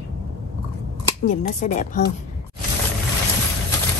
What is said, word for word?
nhìn nó sẽ đẹp hơn.